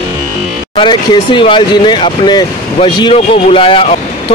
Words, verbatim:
हमारे केजरीवाल जी ने अपने वजीरों को बुलाया।